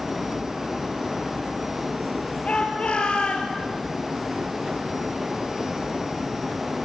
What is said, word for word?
(no speech)